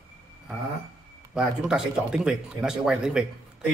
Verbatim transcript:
Đó. Và chúng ta sẽ chọn tiếng Việt thì nó sẽ quay lại tiếng Việt.